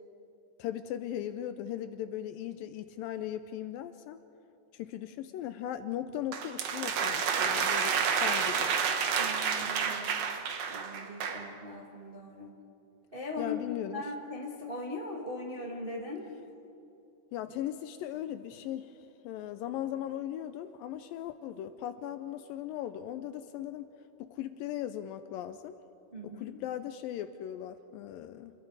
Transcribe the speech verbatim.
Tabii tabii yayılıyordu. Hele bir de böyle iyice itinayla yapayım dersen. Çünkü düşünsene her nokta nokta üstüne Eee ya bilmiyorum. Ben tenis oynuyor, oynuyorum dedin. Ya tenis işte öyle bir şey. Ee, zaman zaman oynuyordum ama şey oldu. Partner bulma sorunu oldu. Onda da sanırım bu kulüplere yazılmak lazım. Hı hı. O kulüplerde şey yapıyorlar. E,